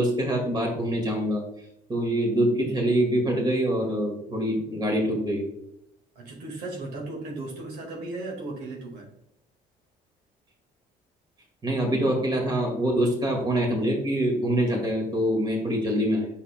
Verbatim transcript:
उसके साथ बाहर घूमने जाऊँगा, तो ये दूध की थैली भी फट गई और थोड़ी गाड़ी ठुक गई। अच्छा, तू सच बता, तू अपने दोस्तों के साथ अभी है या तू अकेले थूका है? नहीं, अभी तो अकेला था, वो दोस्त का फ़ोन आया था मुझे कि घूमने जाते हैं, तो मैं थोड़ी जल्दी में आया।